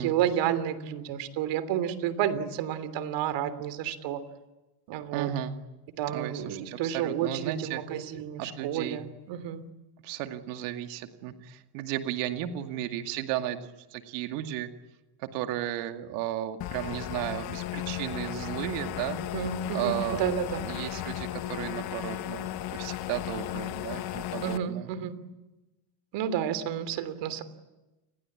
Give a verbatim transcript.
такие лояльные к людям, что ли. Я помню, что и в больнице могли там наорать ни за что. Вот. Мгм. И Ой, там и в слушайте, той же абсолютно. Ну, очереди в знаете, магазине, в от людей школе. Мгм. абсолютно зависит. М, где бы я ни был в мире, всегда найдутся такие люди, которые, а, вот прям, не знаю, без причины злые, да. Мгм. Мгм. А, Да-да-да. есть люди, которые, наоборот, ну, такие всегда добрые, да, и тому Мгм. подобное. Мгм. Ну да, я с вами абсолютно согласна.